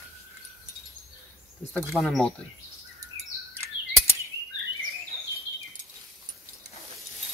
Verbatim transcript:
To jest tak zwany motyl.